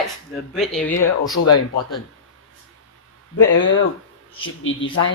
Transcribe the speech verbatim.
The bed area also very important. Bed area should be defined